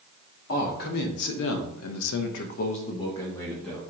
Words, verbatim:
Ah, come in, sit down, and the senator closed the book and laid it down.